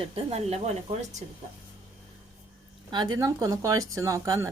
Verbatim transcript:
ഇട്ട് നല്ലപോലെ കുഴച്ചെടുക്കാം. ആദ്യം നമുക്കൊന്ന് കുഴച്ച് നോക്കാം.